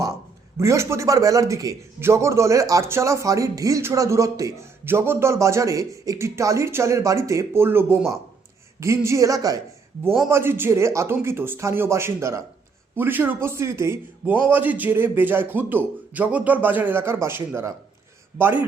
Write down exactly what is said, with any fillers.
বৃহস্পতিবার বেলার দিকে জগদ্দলের আটচালা ফাঁড়ির ঢিল ছোড়া দূরত্বে জগদ্দল বাজারে একটি টালির চালের বাড়িতে পড়ল বোমা। ঘিঞ্জি এলাকায় বোমাবাজির জেরে আতঙ্কিত স্থানীয় বাসিন্দারা। পুলিশের উপস্থিতিতেই বোমাবাজির জেরে বেজায় ক্ষুব্ধ জগদ্দল বাজার এলাকার বাসিন্দারা। বাড়ির